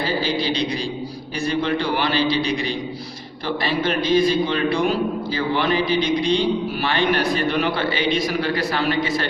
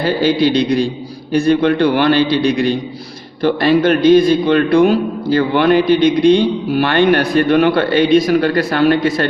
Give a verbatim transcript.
है अस्सी degree is equal to एक सौ अस्सी डिग्री। तो angle D is equal to ये एक सौ अस्सी डिग्री माइनस ये दोनों का एडिशन करके सामने की साइड